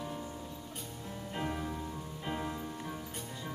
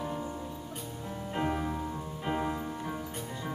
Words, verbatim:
(no speech)